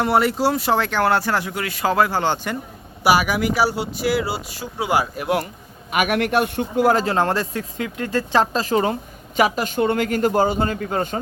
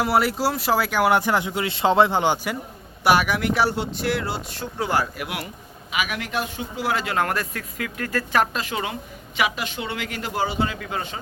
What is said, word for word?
আসসালামু আলাইকুম, সবাই কেমন আছেন? আশা করি সবাই ভালো আছেন। তো আগামীকাল হচ্ছে রোজ শুক্রবার এবং আগামীকাল শুক্রবারের জন্য আমাদের সিক্স ফিফটির যে চারটা শোরুম চারটা শোরুমে কিন্তু বড় ধরনের প্রিপারেশন।